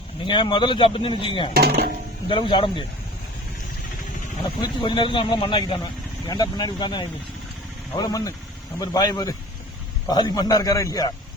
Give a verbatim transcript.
நீங்க முதல்ல சாப்பிட்டீங்கன்னு வச்சுக்கோங்க இந்த அளவுக்கு சாப்பிட முடியாது. ஆனால் குளிச்சு கொஞ்ச நேரத்தில் நம்மளும் மண்ணாக்கிட்டானே ஏன்டா பின்னாடி உட்காந்து ஆகிடுச்சு. அவ்வளோ மண் நம்ம பாய் பாரு பாதி மண்ணா இருக்காரா இல்லையா.